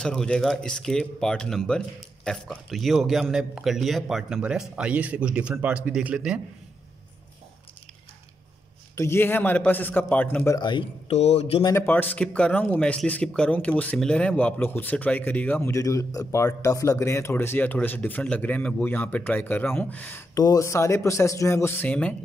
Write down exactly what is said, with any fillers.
Answer हो जाएगा इसके पार्ट नंबर एफ का। तो ये हो गया, हमने कर लिया है पार्ट नंबर एफ। आइए इसके कुछ डिफरेंट पार्ट्स भी देख लेते हैं। तो ये है हमारे पास इसका पार्ट नंबर आई। तो जो मैंने पार्ट स्किप कर रहा हूँ वो मैं इसलिए स्किप कर रहा हूँ कि वो सिमिलर हैं, वो आप लोग खुद से ट्राई करिएगा। मुझे जो पार्ट टफ लग रहे हैं थोड़े से या थोड़े से डिफरेंट लग रहे हैं, मैं वो यहाँ पे ट्राई कर रहा हूँ। तो सारे प्रोसेस जो हैं वो सेम है।